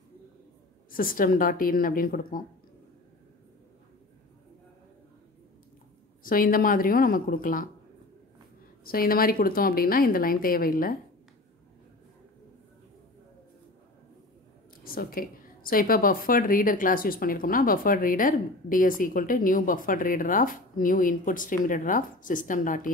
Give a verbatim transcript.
System dot in அப்படின்னு கொடுப்போம். So இந்த மாதிரியும் நம்ம கொடுக்கலாம். ஸோ இந்த மாதிரி கொடுத்தோம் அப்படின்னா இந்த லைன் தேவையில்லை. So okay. ஸோ இப்போ buffered reader class use பண்ணியிருக்கோம்னா buffered reader DS equal to new buffered reader of new input stream reader of system dot in